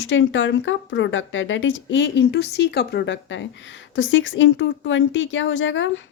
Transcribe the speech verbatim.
Constant term का product है, that is a into सी का प्रोडक्ट है। तो सिक्स इंटू ट्वेंटी क्या हो जाएगा,